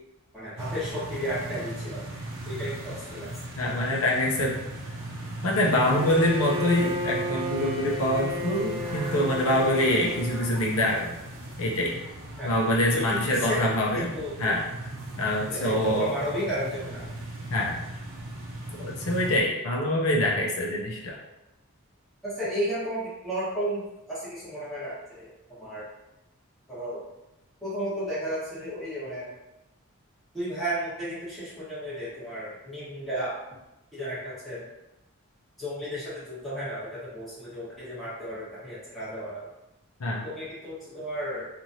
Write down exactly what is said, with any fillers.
মানে হাতের শক্তিকে আটকায় দিচ্ছিল, এটাই কনসিকুয়েন্স। হ্যাঁ মানে টাইমিংসের মানে বাহুবলীর মতোই একদম পুরোপুরি পাওয়ারফুল, কিন্তু মানে বাহুবলী কিছু কিছু দিক দেয়, এটাই বাহুবলী আছে মানুষের কথা ভাবে। হ্যাঁ তো হ্যাঁ তো ওইটাই ভালোভাবেই দেখাইছে জিনিসটা। আচ্ছা এইখানে কোনো প্লট পয়েন্ট আছে কিছু মনে হয় না যে তোমার ধরো প্রথমত দেখা যাচ্ছে যে ওই মানে দুই ভাইয়ের মধ্যে কিন্তু শেষ পর্যন্ত যে তোমার নিমটা কি যেন একটা হচ্ছে জঙ্গলিদের সাথে যুদ্ধ হয় না, ওটাতে বলছিল যে ওকে যে মারতে পারবে তাকে হচ্ছে রাজা বানাবে। হ্যাঁ ওকে কিন্তু হচ্ছে তোমার